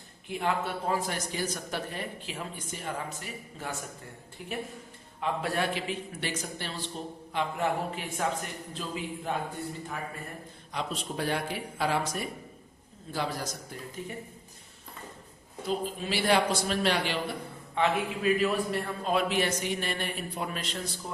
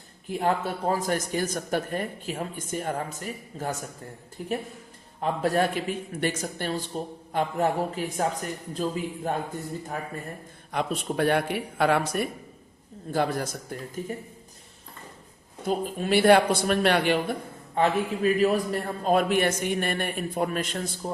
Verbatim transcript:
कि आपका कौन सा स्केल सब तक है कि हम इससे आराम से गा सकते हैं। ठीक है, आप बजा के भी देख सकते हैं उसको, आप रागों के हिसाब से जो भी राग जिस भी थाट में है आप उसको बजा के आराम से गा बजा सकते हैं। ठीक है, तो उम्मीद है आपको समझ में आ गया होगा। आगे की वीडियोस में हम और भी ऐसे ही नए नए इन्फॉर्मेशंस को